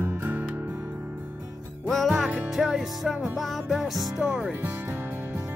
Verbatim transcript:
Well, I could tell you some of my best stories,